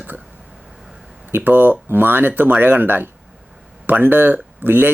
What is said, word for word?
ഇപ്പോൾ മാനത്ത് മഴ കണ്ടാൽ പണ്ട് വില്ലേജ്